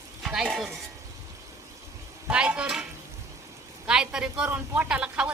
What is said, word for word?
काय करू काय करू काहीतरी करून पोटाला खावं